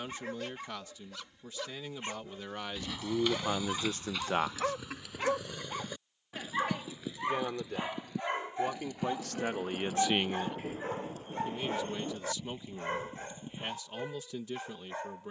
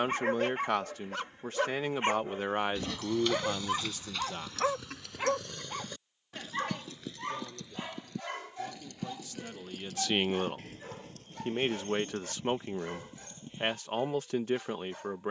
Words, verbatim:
unfamiliar costumes were standing about with their eyes glued upon the distant docks. Again on the deck, walking quite steadily yet seeing little, he made his way to the smoking room, passed almost indifferently for a